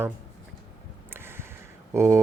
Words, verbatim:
O